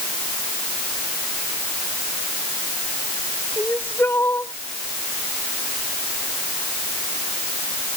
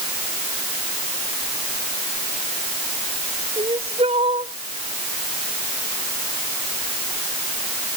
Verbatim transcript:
Please don't.